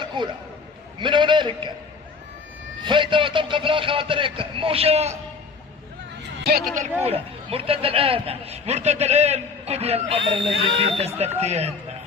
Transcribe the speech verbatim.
كورة من هنالك فايتة وتبقى في الآخر طريق موشا فاتت الكورة مرتدة الآن مرتدة الآن قضي الأمر الذي فيه تستفتيان.